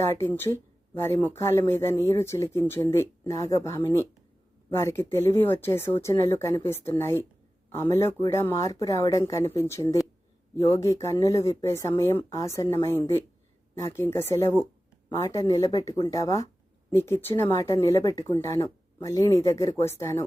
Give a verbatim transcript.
దాటించి వారి ముఖాల మీద నీరు చిలికించింది నాగభామిని. వారికి తెలివి వచ్చే సూచనలు కనిపిస్తున్నాయి. ఆమెలో కూడా మార్పు రావడం కనిపించింది. యోగి కన్నులు విప్పే సమయం ఆసన్నమైంది. నాకింక సెలవు. మాట నిలబెట్టుకుంటావా? నీకిచ్చిన మాట నిలబెట్టుకుంటాను. మళ్ళీ నీ దగ్గరకు వస్తాను.